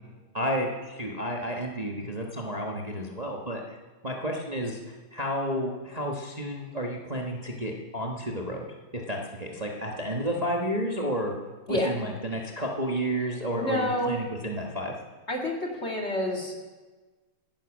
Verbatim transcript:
I shoot, I I envy you because that's somewhere I wanna get as well, but my question is how how soon are you planning to get onto the road, if that's the case? Like, at the end of the five years or Yeah. within, like, the next couple years, or or are you No. planning within that five? I think the plan is